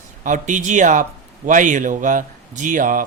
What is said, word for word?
और T G of Y होगा जी of